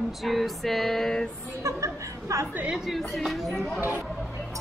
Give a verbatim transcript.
Juices. Pasta and juices.